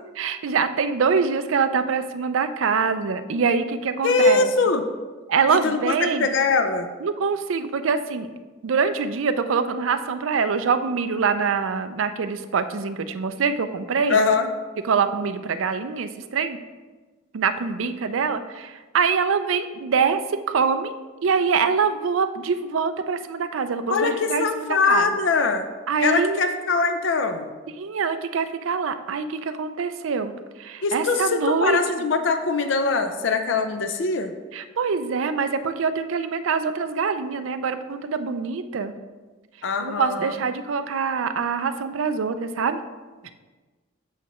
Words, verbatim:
Já tem dois dias que ela tá pra cima da casa. E aí, o que que Que acontece? isso? Ela E tu não consegue vem pegar ela? não consigo, porque assim, durante o dia eu tô colocando ração pra ela. Eu jogo milho lá na naqueles potezinho que eu te mostrei, que eu comprei, Aham. e coloco milho pra galinha, esses trem, na cumbica dela. Aí ela vem, desce, come, e aí ela voa de volta pra cima da casa. Ela botou Olha que lugar em cima da casa. safada! Ela que Aí, quer ficar lá então. sim, ela que quer ficar lá. Aí, o que que aconteceu? E se tu, Essa se tu parasse de noite botar comida lá, será que ela não descia? Pois é, mas é porque eu tenho que alimentar as outras galinhas, né? Agora, por conta da Bonita, eu não posso deixar Aham. de colocar a ração pras outras, sabe?